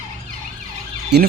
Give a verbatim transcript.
In